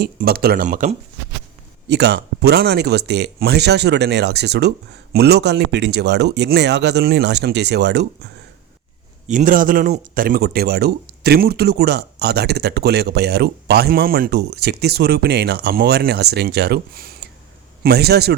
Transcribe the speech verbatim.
భక్తుల నమ్మకం. ఇక పురాణానికి వస్తే మహిషాసురుడనే రాక్షసుడు ముల్లోకాల్ని పీడించేవాడు, యజ్ఞయాగాదుల్ని నాశనం చేసేవాడు, ఇంద్రాదులను తరిమికొట్టేవాడు. త్రిమూర్తులు కూడా ఆ ధాటికి తట్టుకోలేకపోయారు. పాహిమాం అంటూ శక్తి స్వరూపిణి అయిన అమ్మవారిని ఆశ్రయించారు. మహిషాసురుడు